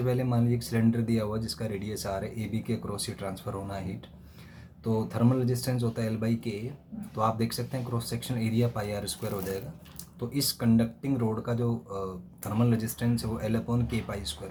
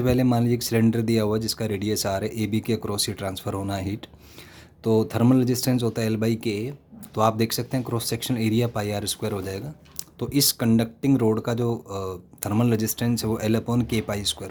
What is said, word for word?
पहले मान लीजिए एक सिलेंडर दिया हुआ जिसका रेडियस आर है, ए बी के अक्रॉस ही ट्रांसफ़र होना है हीट, तो थर्मल रेजिस्टेंस होता है एल बाई के ए। तो आप देख सकते हैं cross section area pi are square हो जाएगा। तो इस कंडक्टिंग रोड का जो थर्मल रेजिस्टेंस है वो एल अपॉन के पाई स्क्वायर